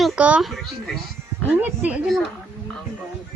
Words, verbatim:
ko. Init sih aja lah.